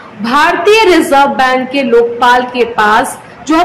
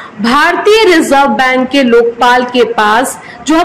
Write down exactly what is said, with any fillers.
भारतीय reserve bank के लोकपाल के पास जो